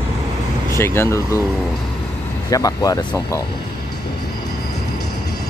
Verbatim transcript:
chegando do Jabaquara, São Paulo.